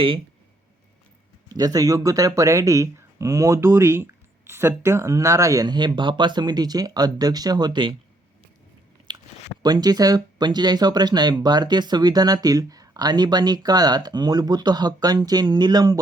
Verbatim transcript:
ज्याचं योग्य उत्तर आहे पर्याय डी मोदुरी सत्यनारायण हे भापा समितीचे अध्यक्ष होते. पंचेचाळीस पंचेचाळीसावा प्रश्न आहे भारतीय संविधानातील आणीबाणी काळात मूलभूत हक्कांचे निलंबन